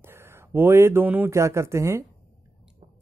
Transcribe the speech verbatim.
वो ये दोनों क्या करते हैं,